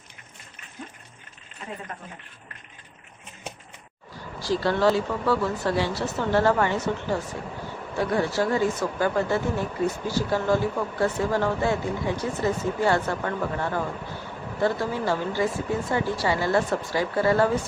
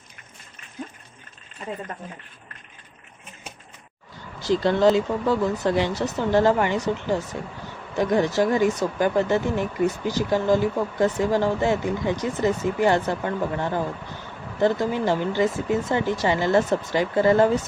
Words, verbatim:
Chicken lollipop बघून सगळ्यांच्याच तोंडाला पाणी सुटलं असेल, तर घरच्या घरी सोप्या पद्धतीने क्रिस्पी चिकन लॉलीपॉप कसे बनवता येतील ह्याचीच रेसिपी आज आपण बघणार आहोत। तर तुम्ही नवीन रेसिपींसाठी चॅनलला सबस्क्राईब करायला विसरू